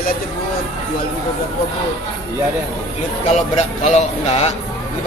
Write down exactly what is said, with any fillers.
aja Bu, jual juga buat Bu. Iya deh. Kalau berak kalau enggak